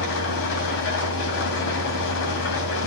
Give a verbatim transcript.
(no speech)